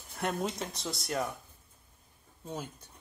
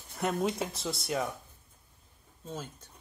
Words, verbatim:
É muito antissocial. Muito.